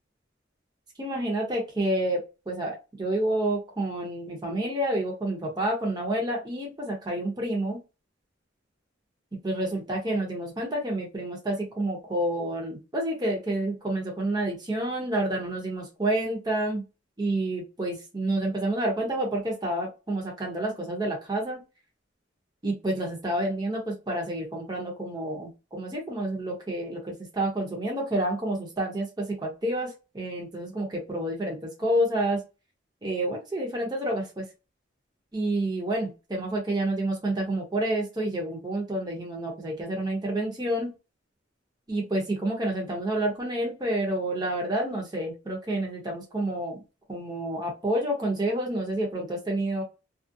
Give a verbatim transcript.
Es que imagínate que, pues a ver, yo vivo con mi familia, vivo con mi papá, con una abuela y pues acá hay un primo y pues resulta que nos dimos cuenta que mi primo está así como con, pues sí, que, que comenzó con una adicción, la verdad no nos dimos cuenta y pues nos empezamos a dar cuenta fue porque estaba como sacando las cosas de la casa y pues las estaba vendiendo pues para seguir comprando como, como sí, como lo que, lo que él se estaba consumiendo, que eran como sustancias pues psicoactivas, eh, entonces como que probó diferentes cosas, eh, bueno, sí, diferentes drogas pues. Y bueno, el tema fue que ya nos dimos cuenta como por esto y llegó un punto donde dijimos, no, pues hay que hacer una intervención y pues sí, como que nos sentamos a hablar con él, pero la verdad no sé, creo que necesitamos como, como apoyo, consejos, no sé si de pronto has tenido